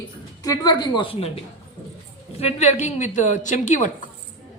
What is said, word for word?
Thread working వస్తుందండి. Thread working with చెమ్కీ work.